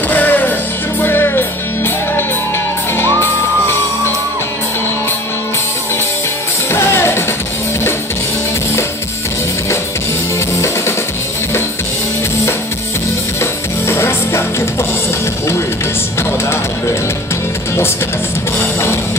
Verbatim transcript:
Che posso, oui, it's not out there.